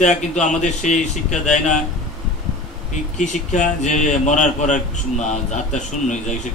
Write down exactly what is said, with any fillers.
কিন্তু আমাদের সেই শিক্ষা দেয় না। কি শিক্ষা? যে মরার পর আত্মা শূন্য হয়ে যায়।